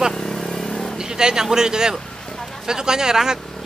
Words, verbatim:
Pak. Diceritain campurnya dito, Deb. Saya sukanya air hangat.